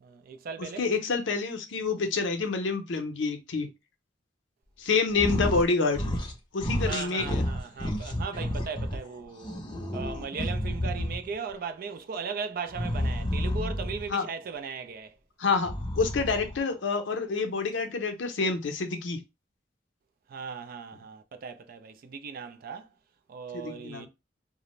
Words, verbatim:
एक साल उसके पहले एक साल पहले उसकी वो पिक्चर आई थी मलयालम फिल्म की, एक थी सेम नेम था बॉडीगार्ड, उसी का हाँ रीमेक हाँ है। हाँ हाँ हाँ भाई, पता है पता है वो मलयालम फिल्म का रीमेक है और बाद में उसको अलग अलग भाषा में बनाया है, तेलुगु और तमिल में भी हाँ शायद से बनाया गया है। हाँ हाँ उसके डायरेक्टर और ये बॉडीगार्ड के डायरेक्टर सेम थे, सिद्दीकी। हाँ हाँ हाँ, पता है पता है भाई, सिद्दीकी नाम था। और सिद्दीकी ये नाम।